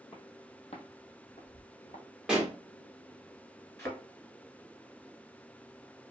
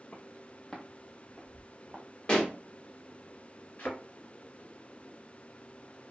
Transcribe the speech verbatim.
(no speech)